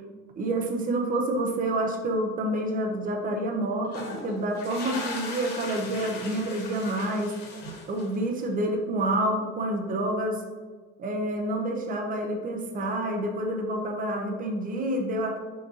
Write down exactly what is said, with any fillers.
E assim, se não fosse você, eu acho que eu também já, já estaria morta, porque da forma que ia, cada dia vinha, bebia mais, o vício dele com álcool, com as drogas, é, não deixava ele pensar, e depois ele voltava arrependido, eu